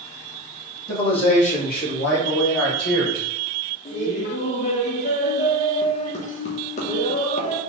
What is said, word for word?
Civilization should wipe away our tears.